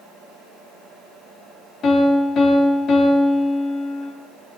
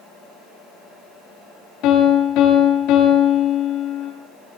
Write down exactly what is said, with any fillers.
(no speech)